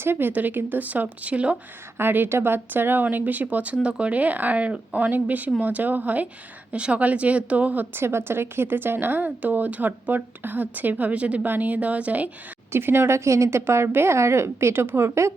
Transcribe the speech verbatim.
ভেতরে কিন্তু সফট ছিল। আর এটা বাচ্চারা অনেক বেশি পছন্দ করে আর অনেক বেশি মজাও হয়। সকালে যেহেতু হচ্ছে বাচ্চারা খেতে চায় না, তো ঝটপট হচ্ছে এভাবে যদি বানিয়ে দেওয়া যায় টিফিনে ওরা খেয়ে নিতে পারবে আর পেটও ভরবে।